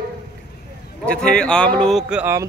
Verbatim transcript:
जिथे आम लोग आम